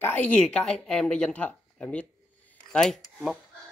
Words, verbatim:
Cãi gì cãi, em đây dân thợ, em biết. Đây, móc